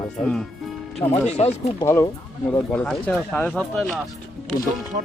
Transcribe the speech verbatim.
Size খুব ভালো, ভালো সাইজ। সাড়ে সাতটায় লাস্ট কিন্তু